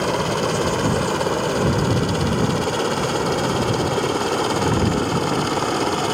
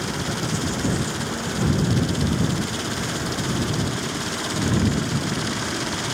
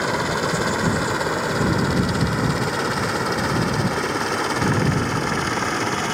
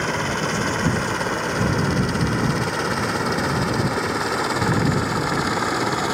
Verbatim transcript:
(no speech)